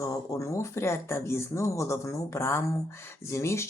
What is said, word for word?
Онуфрія та в'їзну головну браму з